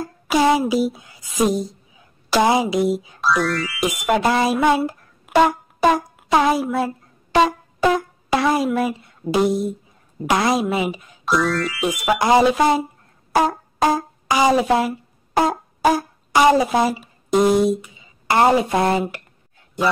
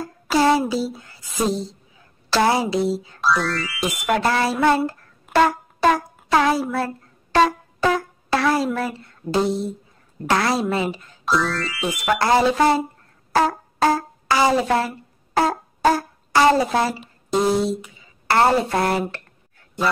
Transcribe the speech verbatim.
candy. C, candy. D is for diamond. D, D, diamond. D, D, diamond. D, diamond. E is for elephant. A, A, elephant. A, A, elephant. E, elephant.